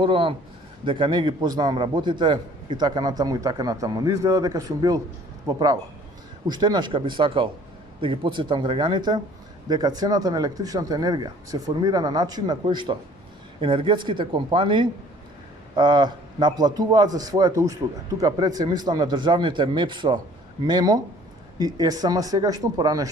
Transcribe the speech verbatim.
Зборувам дека не ги познавам работите и така натаму и така натаму. Не изгледа дека сум бил во право. Уште еднаш би сакал да ги потсетам граѓаните дека цената на електричната енергија се формира на начин на кој што енергетските компании а, наплатуваат за својата услуга. Тука пред се мислам на државните МЕПСО, МЕМО и ЕСАМА сегашно, порано